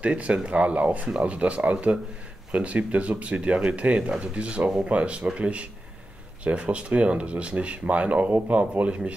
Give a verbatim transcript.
dezentral laufen, also das alte Prinzip der Subsidiarität. Also dieses Europa ist wirklich sehr frustrierend. Es ist nicht mein Europa, obwohl ich mich